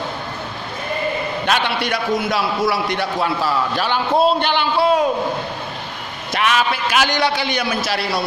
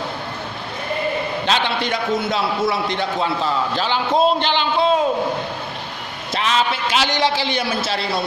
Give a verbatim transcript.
Datang tidak kuundang, pulang tidak kuantar. Jalangkung, jalangkung. Capek kali lah kalian mencari nomor.